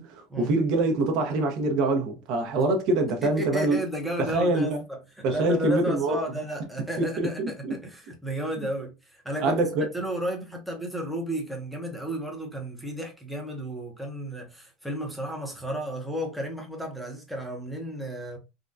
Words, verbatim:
وفي إمم. رجالة يتنططوا على الحريم عشان يرجعوا لهم، فحوارات كده أنت فاهم أنت بقى ال ده جامد أوي ده تخيّل يا بقى، اسطى، لأ ده تخيّل أنا كمية لازم أسمعه المواقف. ده لأ ده جامد أوي. أنا كنت عندك سمعت له قريب حتى بيت الروبي كان جامد أوي برضه، كان فيه ضحك جامد وكان فيلم بصراحة مسخرة، هو وكريم محمود عبد العزيز كانوا عاملين